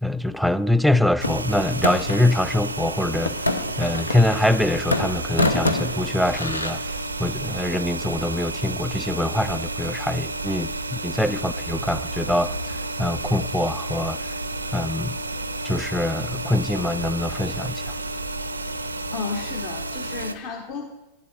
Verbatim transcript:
呃，就是团队建设的时候，那聊一些日常生活或者呃天南海北的时候，他们可能讲一些足球啊什么的，我呃人名字我都没有听过，这些文化上就会有差异。你你在这方面有感觉到嗯困惑和嗯就是困境吗？你能不能分享一下？哦，是的，就是他工